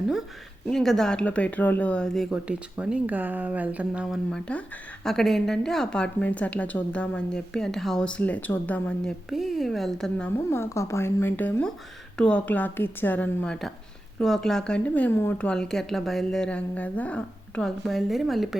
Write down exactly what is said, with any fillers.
ఇంకా దారిలో పెట్రోల్ అది కొట్టించుకొని ఇంకా వెళ్తున్నాం అనమాట. అక్కడ ఏంటంటే అపార్ట్మెంట్స్ అట్లా చూద్దామని చెప్పి, అంటే హౌస్లే చూద్దామని చెప్పి వెళ్తున్నాము. మాకు అపాయింట్మెంట్ ఏమో టూ ఓ క్లాక్కి ఇచ్చారనమాట. టూ ఓ క్లాక్ అంటే మేము ట్వెల్వ్కి అట్లా బయలుదేరాం కదా. ట్వెల్వ్కి బయలుదేరి మళ్ళీ